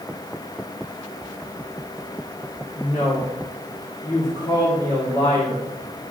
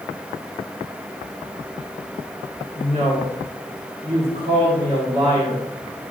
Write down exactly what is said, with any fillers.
No, you've called me a liar.